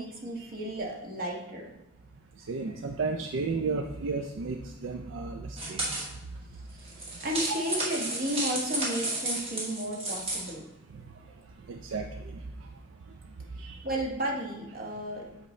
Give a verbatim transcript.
makes me feel lighter. Same. Sometimes sharing your fears makes them uh, less scary. And sharing your dream also makes them feel more possible. Exactly. Well, buddy, uh,